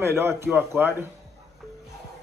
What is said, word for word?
Melhor aqui o aquário.